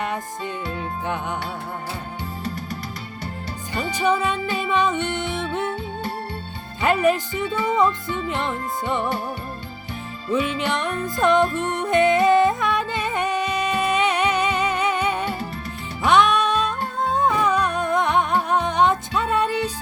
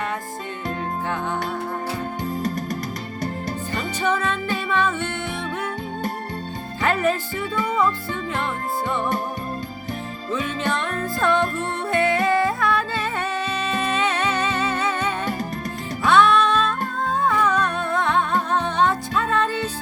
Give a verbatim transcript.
상처난 내 마음은 달랠 수도 없으면서 울면서 후회하네. 아, 차라리